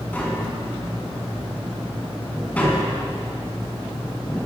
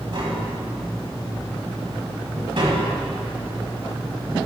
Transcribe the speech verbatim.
(no speech)